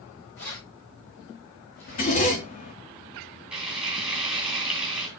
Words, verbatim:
(no speech)